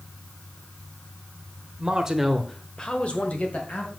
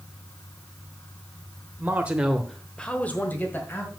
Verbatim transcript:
Martineau, how is one to get the app